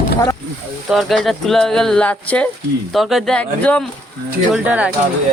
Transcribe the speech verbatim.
তরকারিটা তুলে গেলে লাগছে, তরকারিটা একদম ঝোলটা রাখি।